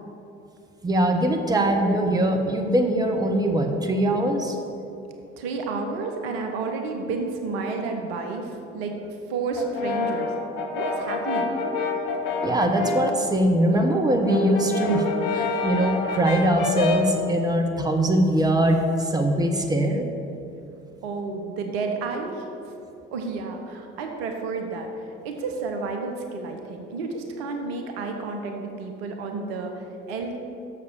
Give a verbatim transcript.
Yeah, given time, you're here. You've been here only what, three hours? Three hours and I've already been smiled at by f- like four strangers. What is happening? Yeah, that's what I'm saying. Remember when we used to, you know, pride ourselves in our thousand yard subway stare? Oh, the dead eye? Oh, yeah, I prefer that. It's a survival skill, I think. You just can't make eye contact with people on the L